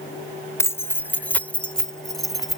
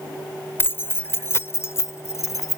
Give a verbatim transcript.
(no speech)